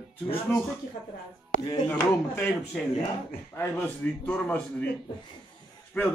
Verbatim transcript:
Toen ja, sloeg een stukje gaat eruit. En de rol meteen op Sandy. Ja. Eigenlijk was het die Torm was het drie.